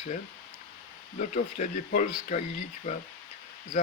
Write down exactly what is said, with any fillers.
no to wtedy Polska i Litwa